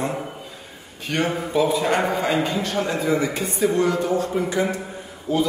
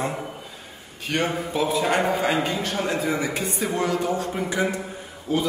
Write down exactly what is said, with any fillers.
Hier braucht ihr einfach einen Gegenstand, entweder eine Kiste, wo ihr drauf springen könnt, oder